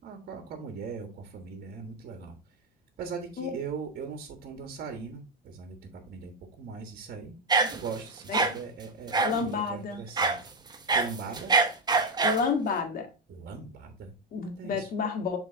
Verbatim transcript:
Ah, com a, com a mulher ou com a família, é muito legal. Apesar de que eu, eu não sou tão dançarino, apesar de eu ter que aprender um pouco mais isso aí. Eu gosto, assim, é, é, é, é lambada. É lambada? Lambada. Lambada? Beto Barbosa.